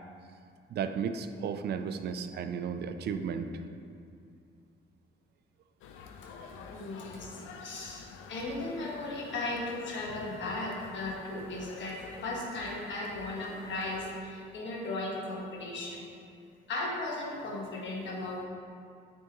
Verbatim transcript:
That mix of nervousness and you know the achievement. Yes. Another memory I to travel back uh, to is that first time I won a prize in a drawing competition. I wasn't confident about